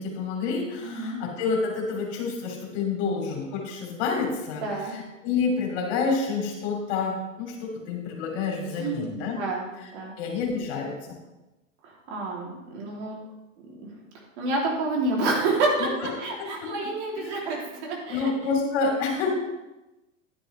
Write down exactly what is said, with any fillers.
те помогли, а ты вот от этого чувства, что ты им должен, хочешь избавиться Да. и предлагаешь им что-то, ну, что-то ты им предлагаешь взамен, да, Да, да. и они обижаются. А, ну, м, у меня такого не было. Мои не обижаются. Ну, просто